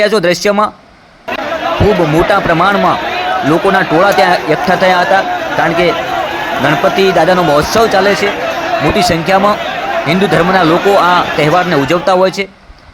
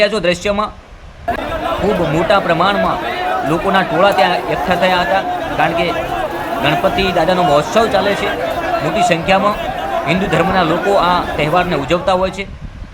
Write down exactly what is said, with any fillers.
છો દ્રશ્યમાં ખૂબ મોટા પ્રમાણમાં લોકોના ટોળા ત્યાં એકઠા થયા હતા, કારણ કે ગણપતિ દાદાનો મહોત્સવ ચાલે છે. મોટી સંખ્યામાં હિન્દુ ધર્મના લોકો આ તહેવારને ઉજવતા હોય છે.